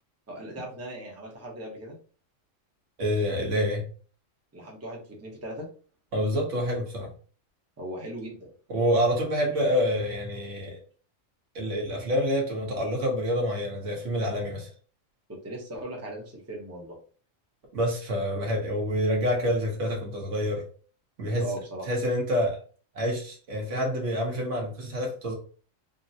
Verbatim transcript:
اه لا، تعرف ان انا يعني عملت الحركه دي قبل كده. آه، اللي هي ايه؟ لحمت واحد في اتنين في تلاته. اه بالظبط، هو حلو بصراحة. هو حلو جدا. وعلى طول بحب آه، يعني ال- الأفلام اللي هي بتبقى متعلقة برياضة معينة زي فيلم العالمي مثلا. كنت لسه اقول لك على نفس الفيلم والله. بس فبحب، وبيرجعك كده لذكرياتك وأنت صغير. بيحس اه بصراحه. بتحس إن أنت عايش، يعني في حد بيعمل فيلم عن قصة حياتك وأنت صغير.